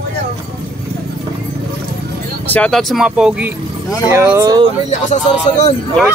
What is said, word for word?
Shoutout sa mga pogi. Yo. Pamilya ko sa Sorsogon.